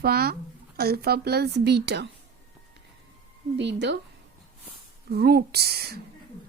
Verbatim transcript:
alpha, alpha plus beta be the roots.